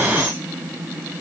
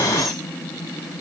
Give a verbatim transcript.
(no speech)